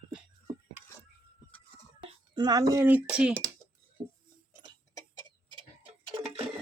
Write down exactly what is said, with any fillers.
নামিয়ে নিচ্ছি।